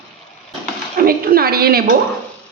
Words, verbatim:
আমি একটু নাড়িয়ে নেব।